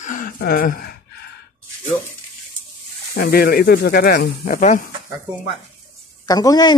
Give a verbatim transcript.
Uh, Yuk. Ambil itu sekarang apa? Kangkung, Pak. Kangkungnya ini.